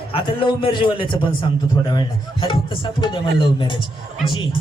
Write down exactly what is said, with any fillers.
आता love marriage वाल्याचं पण सांगतो थोड्या वेळेला. फक्त सापडू द्या मला लव्ह मॅरेज जी.